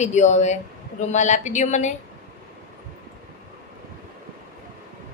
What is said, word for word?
આપી દો હવે રૂમાલ આપી દો મને